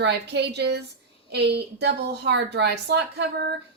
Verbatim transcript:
drive cages, a double hard drive slot cover,